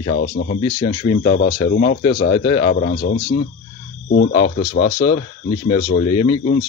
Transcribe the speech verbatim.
aus. Noch ein bisschen schwimmt da was herum auf der Seite, aber ansonsten und auch das Wasser nicht mehr so lehmig und